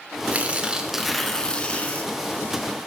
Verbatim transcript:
(no speech)